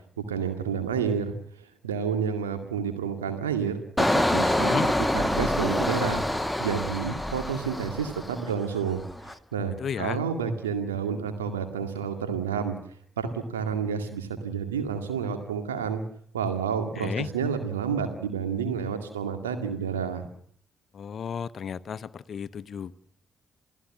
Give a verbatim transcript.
bukan yang terendam air. Daun yang mengapung di permukaan air, jadi fotosintesis tetap berlangsung. Nah, Itu ya. kalau bagian daun atau batang selalu terendam, pertukaran gas bisa terjadi langsung lewat permukaan, walau Oke. prosesnya lebih lambat dibanding lewat stomata di udara. Oh, ternyata seperti itu juga.